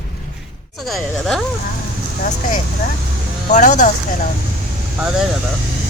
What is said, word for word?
దోసకాయ కదా దోసకాయ కదా పొడవు దోసకాయలా ఉంది అదే కదా